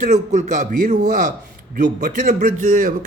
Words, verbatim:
रकुल का वीर हुआ, जो वचन ब्रज